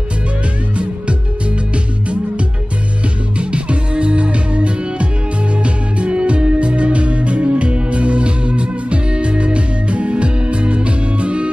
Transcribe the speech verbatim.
(no speech)